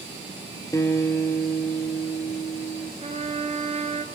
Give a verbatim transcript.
(no speech)